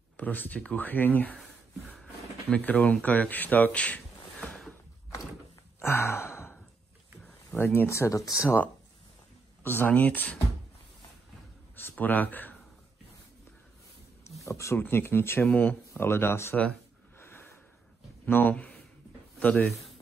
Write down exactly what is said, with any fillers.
Prostě kuchyň, mikrovlnka jakž takž. Lednice docela za nic. Sporák absolutně k ničemu, ale dá se. No, tady